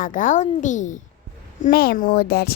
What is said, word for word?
బాగా ఉంది. మేము దర్శనం